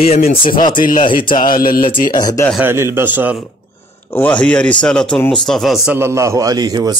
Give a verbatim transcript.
هي من صفات الله تعالى التي أهداها للبشر، وهي رسالة المصطفى صلى الله عليه وسلم.